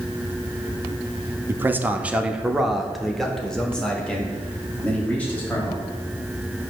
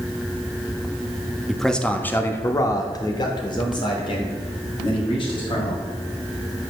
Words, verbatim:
He pressed on, shouting hurrah, till he got to his own side again. Then he reached his kernel.